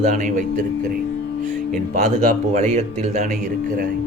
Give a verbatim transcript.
தானே வைத்திருக்கிறேன். என் பாதுகாப்பு வளையத்தில் தானே இருக்கிறாய்.